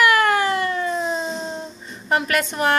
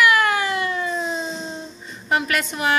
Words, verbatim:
one plus one.